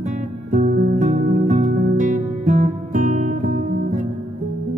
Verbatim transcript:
(no speech)